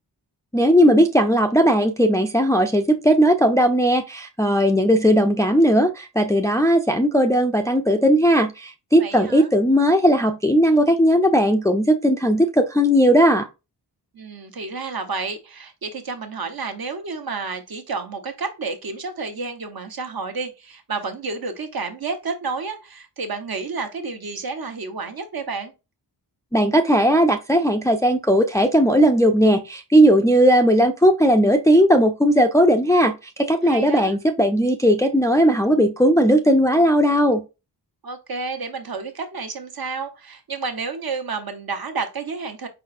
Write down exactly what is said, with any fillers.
Nếu như mà biết chọn lọc đó bạn thì mạng xã hội sẽ giúp kết nối cộng đồng nè, rồi nhận được sự đồng cảm nữa và từ đó á, giảm cô đơn và tăng tự tin ha. Tiếp Vậy cận ý hả? tưởng mới hay là học kỹ năng qua các nhóm đó bạn cũng giúp tinh thần tích cực hơn nhiều đó. Ừm, thì ra là vậy. Vậy thì cho mình hỏi là nếu như mà chỉ chọn một cái cách để kiểm soát thời gian dùng mạng xã hội đi, mà vẫn giữ được cái cảm giác kết nối á, thì bạn nghĩ là cái điều gì sẽ là hiệu quả nhất đây bạn? Bạn có thể á, đặt giới hạn thời gian cụ thể cho mỗi lần dùng nè, ví dụ như à, mười lăm phút hay là nửa tiếng vào một khung giờ cố định ha. Cái cách này Hay đó đó. bạn giúp bạn duy trì kết nối mà không có bị cuốn vào lướt tin quá lâu đâu. OK, để mình thử cái cách này xem sao. Nhưng mà nếu như mà mình đã đặt cái giới hạn thịt